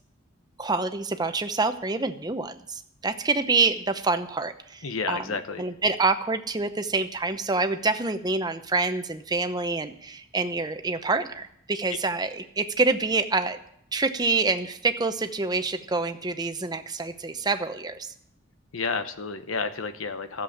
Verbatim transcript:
qualities about yourself or even new ones. That's gonna be the fun part, Yeah, um, exactly. and a bit awkward too at the same time, so I would definitely lean on friends and family and and your your partner because, uh, it's gonna be a tricky and fickle situation going through these the next, I'd say, several years. Yeah, absolutely. Yeah, I feel like yeah, like how